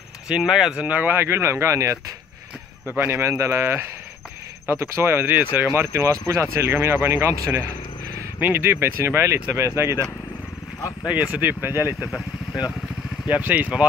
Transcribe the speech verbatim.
siin mägedes on nagu vähe külmem ka, nii et me panime endale natuke soojemad riided sellega, Martin uas pusad selga, mina panin kampsuni. Mingi tüüp meid siin juba jälitab ees, nägid? Nägid, et see tüüp meid jälitab või noh, jääb seisma.